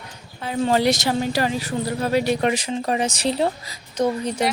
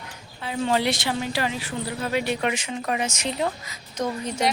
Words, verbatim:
আর মলের সামনেটা অনেক সুন্দরভাবে ডেকোরেশন করা ছিল। তো ভিতরে